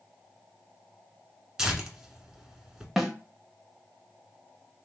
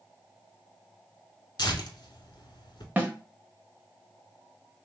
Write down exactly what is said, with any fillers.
(no speech)